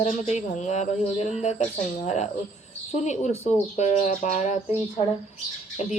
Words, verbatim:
धर्मते भंगा भयो जलंधर कर संहारा सुनी उर सो पारा ते छड़